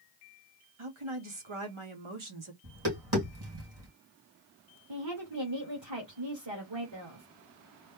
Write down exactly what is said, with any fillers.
How can I describe my emotions? He handed me a neatly typed new set of waybills.